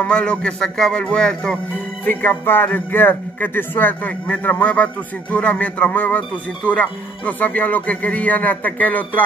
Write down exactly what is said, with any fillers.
Malo que se acaba el vuelto. Think about it, girl, que te suelto. Y mientras mueva tu cintura, mientras mueva tu cintura, no sabían lo que querían hasta que lo traje.